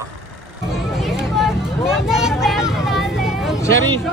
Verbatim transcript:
Chevy?